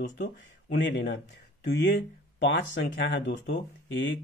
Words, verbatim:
दोस्तों उन्हें लेना है। तो ये पांच संख्या है दोस्तों, एक